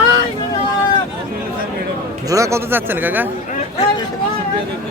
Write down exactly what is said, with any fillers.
জোড়া কত যাচ্ছেন কাকা?